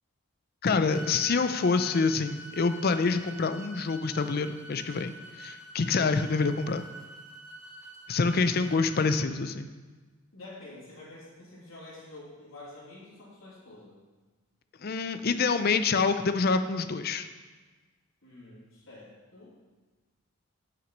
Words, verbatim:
Cara, se eu fosse assim, eu planejo comprar um jogo de tabuleiro mês que vem. O que, que você acha que eu deveria comprar? Sendo que a gente tem um gosto parecido, assim. Depende, você vai pens- pensando em jogar esse jogo com vários amigos ou com sua esposa? Hum, idealmente algo que devo jogar com os dois. Hum, certo.